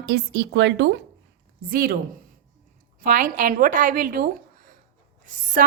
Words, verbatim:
is equal to zero. Fine. And what I will do? Sum